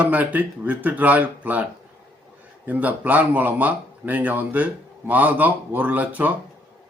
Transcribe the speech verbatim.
Automatic withdrawal plan. இந்த plan மூலமாக நீங்கள் வந்து மாதம் ஒரு லட்சம்